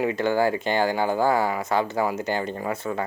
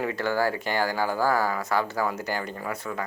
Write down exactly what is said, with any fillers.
வீட்டில் தான் இருக்கேன், அதனால தான் நான் சாப்பிட்டு தான் வந்துட்டேன் அப்படிங்கிற மாதிரி சொல்கிறாங்க.